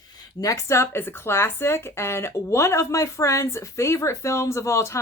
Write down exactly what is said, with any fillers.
Next up is a classic and one of my friend's favorite films of all time.